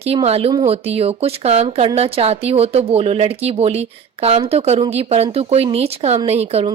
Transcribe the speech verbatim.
की मालूम होती हो, कुछ काम करना चाहती हो तो बोलो। लड़की बोली, काम तो करूंगी परंतु कोई नीच काम नहीं करूंगी।